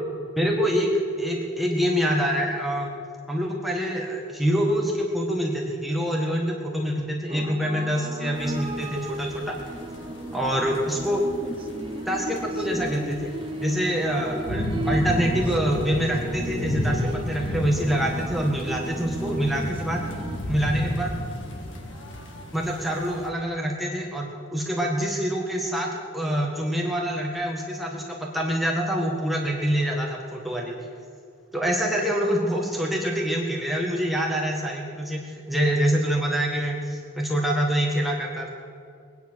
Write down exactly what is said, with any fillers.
मेरे को एक एक एक गेम याद आ रहा है। आ, हम लोग को पहले हीरो को उसके फोटो मिलते थे, हीरो और हीरोइन के फोटो मिलते थे, एक रुपए में दस या बीस मिलते थे छोटा छोटा, और उसको ताश के पत्तों जैसा कहते थे। जैसे अल्टरनेटिव वे में रखते थे, जैसे ताश के पत्ते रखते वैसे लगाते थे और मिलाते थे उसको। मिलाने के बाद मिलाने के बाद मतलब चारों लोग अलग अलग रखते थे, और उसके बाद जिस हीरो के साथ जो मेन वाला लड़का है उसके साथ उसका पत्ता मिल जाता था, वो पूरा गड्डी ले जाता था फोटो वाली। तो ऐसा करके हम लोग बहुत छोटे छोटे गेम खेले। अभी मुझे याद आ रहा है सारी कुछ, जैसे तूने बताया कि मैं छोटा था तो ये खेला करता था।